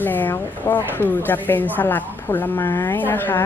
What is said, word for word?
แล้วก็คือจะเป็นสลัดผลไม้นะคะ